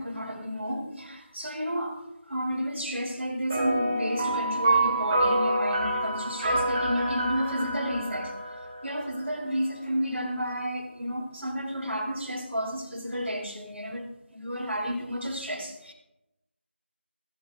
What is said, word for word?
will not have know. So you know, uh, whenever stress, like there's some ways to control your body and your mind when it comes to stress. Like you can do a physical reset. You know, physical reset can be done by, you know, sometimes what happens, stress causes physical tension. You know, you are having too much of stress.